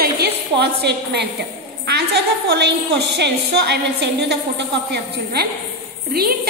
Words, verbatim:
It is false statement. Answer the following questions. So I will send you the photocopy of children. Read